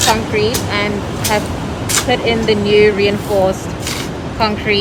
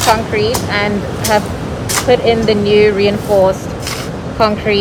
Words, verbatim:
concrete and have put in the new reinforced concrete